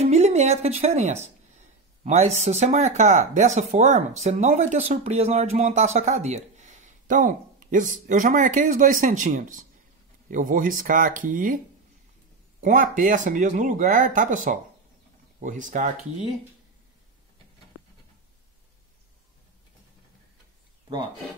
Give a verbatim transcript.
milimétrica a diferença. Mas se você marcar dessa forma, você não vai ter surpresa na hora de montar a sua cadeira. Então, eu já marquei os dois centímetros. Eu vou riscar aqui com a peça mesmo no lugar, tá, pessoal? Vou riscar aqui. Pronto.